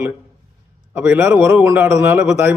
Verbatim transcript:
அப்போ எல்லாரும் உறவு கொண்டாடுறதுனால இப்போ தாய்